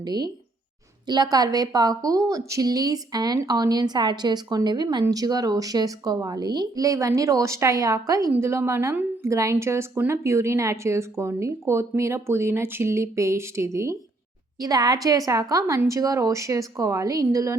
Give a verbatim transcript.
అండి. ఇలా కరివేపాకు, చిల్లీస్ అండ్ ఆనియన్స్ యాడ్ చేసుకునేవి మంచిగా రోస్ట్ చేసుకోవాలి. ఇలా ఇవన్నీ రోస్ట్ అయ్యాక ఇందులో మనం గ్రైండ్ చేసుకున్న ప్యూరీని యాడ్ చేసుకోండి. కొత్తిమీర, పుదీనా, చిల్లీ పేస్ట్ ఇది ఇది యాడ్ చేశాక మంచిగా రోస్ట్ చేసుకోవాలి. ఇందులో